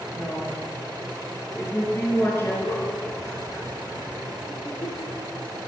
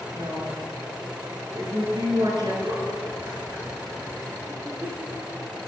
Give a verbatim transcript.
So it would be more gentle.